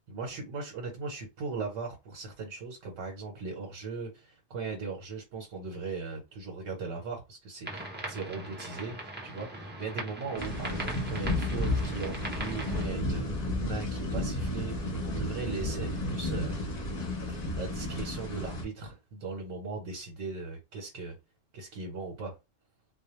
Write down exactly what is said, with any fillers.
Moi, je suis, moi, je- honnêtement, je suis pour la V A R pour certaines choses, comme par exemple les hors-jeux. Quand il y a des hors-jeux, je pense qu'on devrait euh, toujours regarder la V A R parce que c'est c'est robotisé, tu vois. Mais il y a des moments où, par exemple, quand il y a une faute qui est en public, quand il y a une main qui n'est pas sifflée, on devrait laisser plus euh, la discrétion de l'arbitre dans le moment décider de qu'est-ce que, qu'est-ce qui est bon ou pas.